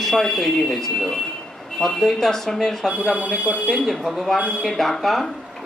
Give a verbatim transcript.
বিষয় তৈরি হয়েছিল। অদ্বৈত আশ্রমের সাধুরা মনে করতেন যে ভগবানকে ডাকা